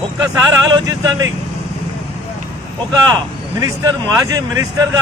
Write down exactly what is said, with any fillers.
ఒక్కసారి ఆలోచించండి. ఒక మినిస్టర్ మాజీ మినిస్టర్